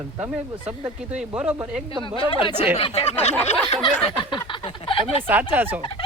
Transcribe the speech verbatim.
તમે શબ્દ કીધો એ બરોબર, એકદમ બરોબર છે. તમે સાચા છો.